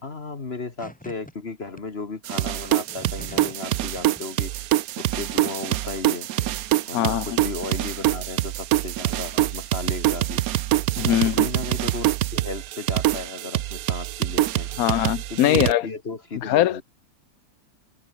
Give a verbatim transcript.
हाँ, मेरे हिसाब से है क्योंकि घर में जो भी खाना बनाता है कहीं न कहीं आप भी जानते हो कि उससे धुआँ उड़ता ही है। और हाँ, कुछ हाँ। भी ऑयली बना रहे हैं तो सबसे ज़्यादा मसाले का भी। तो हुँ। कहीं न कहीं देखो उसकी हेल्थ पे जाता है अगर अपने साँस भी लेते हैं। हाँ, हाँ। नहीं क्योंकि यार, ये तो सीधी-सी घर बात